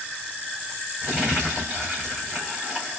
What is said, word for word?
(no speech)